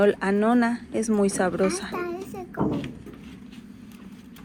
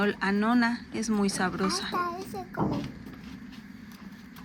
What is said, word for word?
Anona es muy sabrosa.